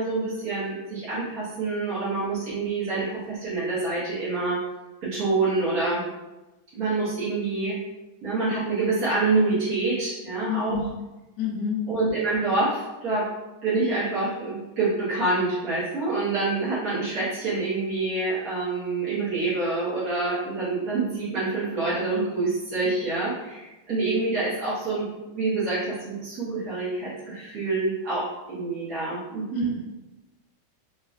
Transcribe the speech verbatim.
so bisschen sich anpassen oder man muss irgendwie seine professionelle Seite immer betonen oder man muss irgendwie ne, man hat 'ne gewisse Anonymität, ja, Mhm. auch. Mhm. Und in meinem Dorf, da bin ich einfach, äh, ge bekannt, weißt du? Und dann hat man 'n Schwätzchen irgendwie, ähm, im Rewe oder dann dann sieht man fünf Leute und grüßt sich, ja? Und irgendwie da ist auch so 'n wie du gesagt hast, so 'n Zugehörigkeitsgefühl auch irgendwie da. Mhm. Mhm.